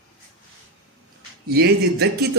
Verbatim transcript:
ఏది దక్కితో